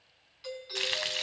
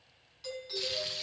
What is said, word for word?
(no speech)